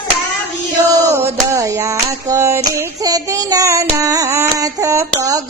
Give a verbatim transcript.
દયા કરી છે દીનાનાથ પગ